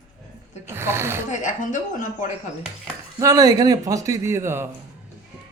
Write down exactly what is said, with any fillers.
তো কি কখন কোথায় এখন দেবো না পরে খাবে? না না এখানে ফার্স্টেই দিয়ে দাও।